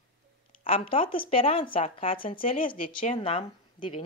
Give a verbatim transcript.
Am toată speranța că ați înțeles de ce n-am devenit